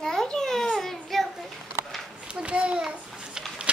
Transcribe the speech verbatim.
Nerede? Burada.